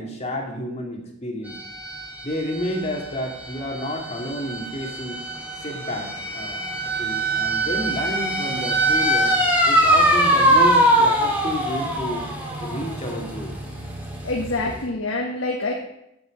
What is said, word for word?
and shared human experience. They remind us that we are not alone in facing setbacks. Uh, actually. And then learning from the failure is often the most effective way to reach our goal. Exactly, and like I